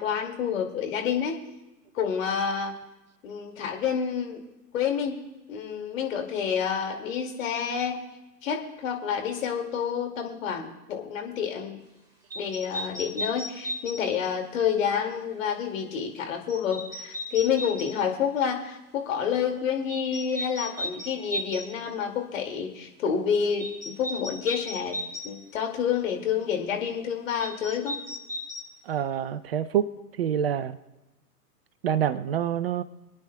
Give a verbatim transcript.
đồ ăn phù hợp với gia đình ấy, cũng uh, khá gần quê mình. Um, mình có thể uh, đi xe khách hoặc là đi xe ô tô tầm khoảng bốn năm tiếng để uh, đến nơi. Mình thấy uh, thời gian và cái vị trí khá là phù hợp. Thì mình cũng tính hỏi Phúc là Phúc có lời khuyên gì hay là có những cái địa điểm nào mà Phúc thấy thú vị, Phúc muốn chia sẻ cho Thương để Thương đến gia đình Thương vào chơi không? À, theo Phúc thì là Đà Nẵng nó nó